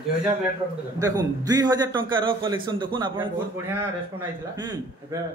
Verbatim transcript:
देखुन दुई हजार टंकार कलेक्शन देखुन आप बहुत बढ़िया रेस्पॉन्स आइथिला।